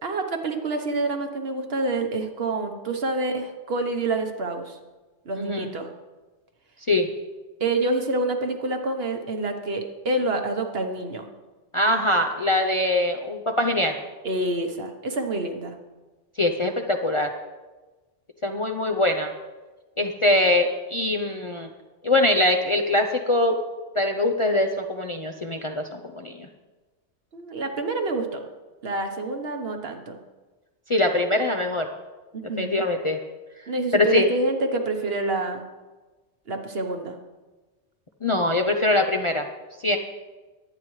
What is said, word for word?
Ah, otra película así de drama que me gusta de él es con, tú sabes, Cole y Dylan Sprouse, los Ujú. niñitos. Sí. Ellos hicieron una película con él en la que él lo adopta al niño. Ajá, la de Un Papá Genial. Esa, esa es muy linda. Sí, esa es espectacular. Esa es muy, muy buena. Este, y, mm, y bueno, y la de- el clásico también me gusta el de Son como niños. Sí, me encanta Son como niños. La primera me gustó, la segunda no tanto. Sí, la primera es la mejor, Ujú. definitivamente. No, y si Pero supieras que hay sí, gente que prefiere la, la segunda. no, yo prefiero la primera. Sí,